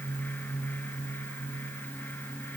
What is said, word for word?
(no speech)